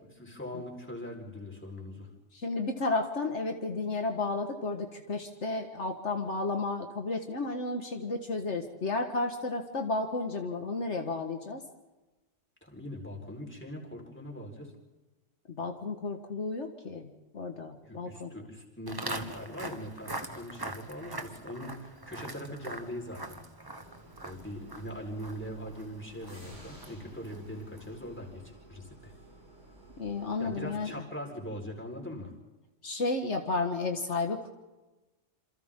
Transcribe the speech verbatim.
Şu, şu anlık çözer gibi duruyor sorunumuzu. Şimdi bir taraftan evet dediğin yere bağladık. Bu arada Küpeş'te alttan bağlama kabul etmiyorum. Hani onu bir şekilde çözeriz. Diğer karşı tarafta balkon camı var. Onu nereye bağlayacağız? Tam yine balkonun şeyine, korkuluğuna bağlayacağız. Balkonun korkuluğu yok ki orada. Yok, balkon. Üstü, üstünde metal var ya, metal. Bir şeyde bağlayacağız. Onun köşe tarafı camdayız zaten. Bir yine alüminyum levha gibi bir şey var orada. En kötü oraya bir delik açarız, oradan geçiririz ipi. Ee, anladım. Yani biraz yani, çapraz gibi olacak, anladın mı? Şey yapar mı ev sahibi?